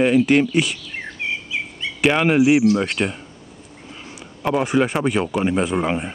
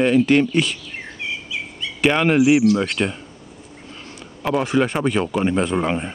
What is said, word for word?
in dem ich gerne leben möchte. Aber vielleicht habe ich auch gar nicht mehr so lange.